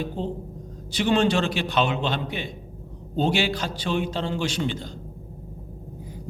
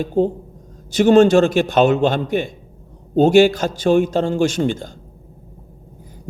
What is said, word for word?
있고 지금은 저렇게 바울과 함께 옥에 갇혀 있다는 것입니다.